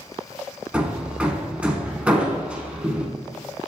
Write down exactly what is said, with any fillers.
(no speech)